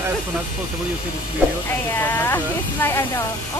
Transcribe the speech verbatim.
as soon as possible you see this video. Thank yeah, you so much, he's my ano.